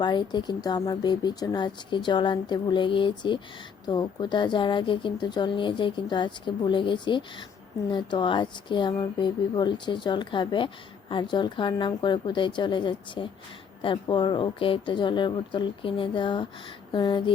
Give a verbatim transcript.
বাড়িতে কিন্তু আমার বেবির জন্য আজকে জল আনতে ভুলে গিয়েছি। তো কোথাও যাওয়ার আগে কিন্তু জল নিয়ে যাই, কিন্তু আজকে ভুলে গেছি। তো আজকে আমার বেবি বলছে জল খাবে, আর জল খাওয়ার নাম করে কোথায় চলে যাচ্ছে। তারপর ওকে একটা জলের বোতল কিনে দেওয়া